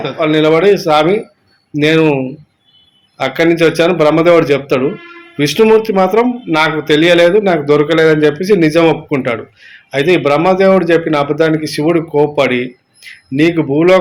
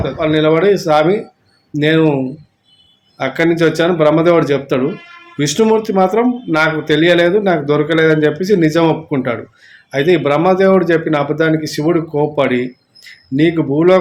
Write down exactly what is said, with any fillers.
వాళ్ళు నిలబడి స్వామి నేను అక్కడి నుంచి వచ్చాను బ్రహ్మదేవుడు చెప్తాడు. విష్ణుమూర్తి మాత్రం నాకు తెలియలేదు, నాకు దొరకలేదు అని చెప్పేసి నిజం ఒప్పుకుంటాడు. అయితే ఈ బ్రహ్మదేవుడు చెప్పిన అబద్ధానికి శివుడు కోప్పడి నీకు భూలో